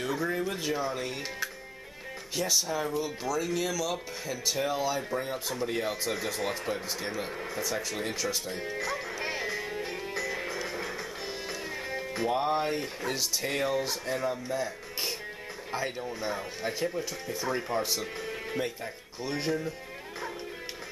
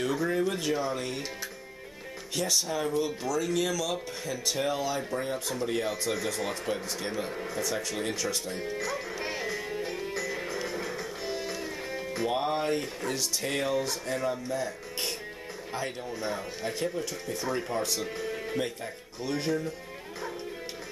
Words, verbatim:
I agree with Johnny. Yes, I will bring him up until I bring up somebody else. I guess let's play this game. That's actually interesting. Why is Tails in a mech? I don't know. I can't believe it took me three parts to make that conclusion.